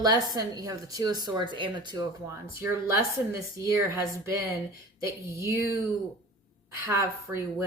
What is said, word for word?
lesson, you have the Two of Swords and the Two of Wands. Your lesson this year has been that you have free will.